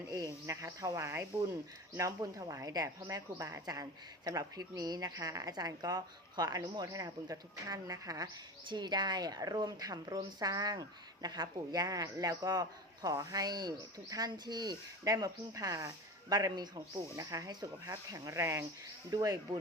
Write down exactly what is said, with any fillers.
เองนะคะถวายบุญน้อมบุญถวายแด่พ่อแม่ครูบาอาจารย์สำหรับคลิปนี้นะคะอาจารย์ก็ขออนุโมทนาบุญกับทุกท่านนะคะที่ได้ร่วมทำร่วมสร้างนะคะปู่ย่าแล้วก็ขอให้ทุกท่านที่ได้มาพึ่งพาบารมีของปู่นะคะให้สุขภาพแข็งแรงด้วยบุญ